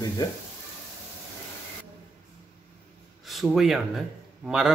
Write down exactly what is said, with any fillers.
இது சுவையான மர